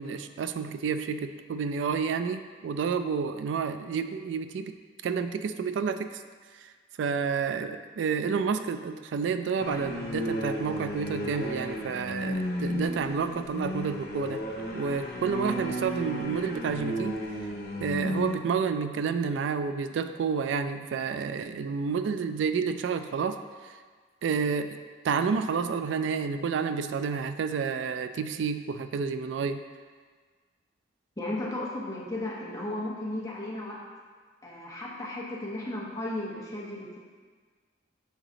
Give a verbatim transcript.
أسهم كتير في شركة أوبن إيه آي يعني، وضربوا إن هو جي بي تي بيتكلم تكست وبيطلع تكست، فإيلون ماسك خلاه يتدرب على الداتا بتاعت موقع تويتر كامل يعني، فداتا عملاقة طلعت موديل بالقوة ده. وكل مرة احنا بنستخدم الموديل بتاع جي بي تي هو بيتمرن من كلامنا معاه وبيزداد قوة يعني. فالموديل زي دي اللي اتشهرت خلاص تعلمها خلاص أصبح لها نهائي إن كل العالم بيستخدمها، هكذا ديب سيك وهكذا جيميناي. يعني انت تقصد من كده ان هو ممكن يجي علينا وقت آه، حتى حته ان احنا نقيم الشات جي بي تي